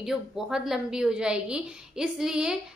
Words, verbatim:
video बहुत लंबी हो जाएगी, इसलिए